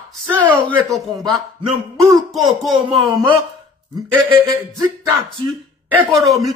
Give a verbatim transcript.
c'est un ton combat, dans boule coco maman, et, et, et, dictature économique.